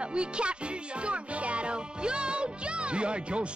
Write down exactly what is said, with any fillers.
We captured Storm Shadow. Yo, yo! G I Joe